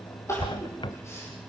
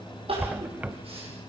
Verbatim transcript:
(no speech)